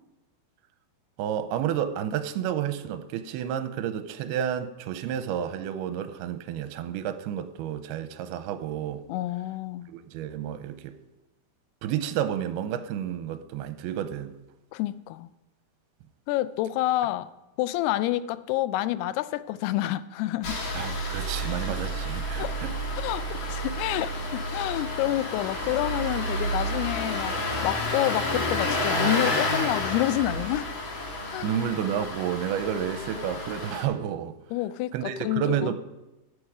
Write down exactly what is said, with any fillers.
어, 아무래도 안 다친다고 할 수는 없겠지만 그래도 최대한 조심해서 하려고 노력하는 편이야. 장비 같은 것도 잘 차서 하고 어, 그리고 이제 뭐 이렇게 부딪히다 보면 멍 같은 것도 많이 들거든. 그니까. 그, 너가 고수는 아니니까 또 많이 맞았을 거잖아. 아, 그렇지. 많이 맞았지. 그치? 그러니까 막 그러면은 되게 나중에 막 맞고 막 그때 막 진짜 눈물 떼고 나고 이러진 않나? 눈물도 나고 내가 이걸 왜 했을까 후회도 하고. 어, 그니까 근데 이제 돈 주고. 그럼에도